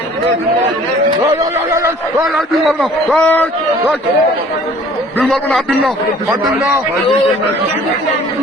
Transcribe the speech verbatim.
Bilmem ne, bilmem ne, bilmem ne.